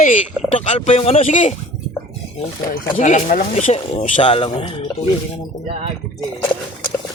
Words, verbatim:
Ay, takal pa yung ano, sige. Isa, isa sige. Lang na lang. Isa, oh, isa lang. Sige.